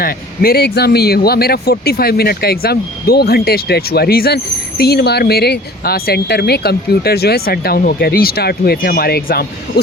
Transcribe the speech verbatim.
है। मेरे एग्ज़ाम में ये हुआ, मेरा पैंतालीस मिनट का एग्ज़ाम दो घंटे स्ट्रेच हुआ। रीज़न, तीन बार मेरे आ, सेंटर में कंप्यूटर जो है शट डाउन हो गया, रीस्टार्ट हुए थे हमारे एग्ज़ाम।